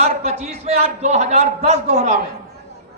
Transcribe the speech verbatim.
पच्चीस में आप दो हजार दस दोहरा में